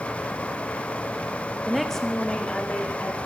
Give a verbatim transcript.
The next morning I made a